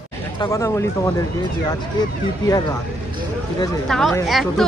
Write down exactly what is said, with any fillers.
একটা কথা বলি তোমাদেরকে যে আজকে তৃতীয়ার রাত, ঠিক আছে?